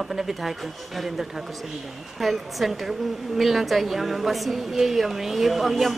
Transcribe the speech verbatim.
अपने विधायक नरेंद्र ठाकुर से मिले हैं। हेल्थ सेंटर मिलना चाहिए हमें, बस यही हमें ये